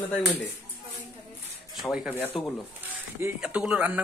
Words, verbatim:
তাই বলে সবাই খাবে এতগুলো এই এতগুলো রান্না